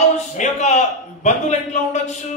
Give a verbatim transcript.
మీ యొక్క బంధువుల ఇంట్లో ఉండొచ్చు,